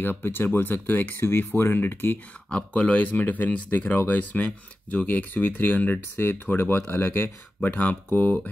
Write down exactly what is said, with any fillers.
आप पिक्चर बोल सकते हो एक्सयूवी फोर हंड्रेड की। आपको अलॉयज़ में डिफरेंस दिख रहा होगा इसमें, जो कि एक्सयूवी थ्री हंड्रेड से थोड़े बहुत अलग है, बट हाँ आपको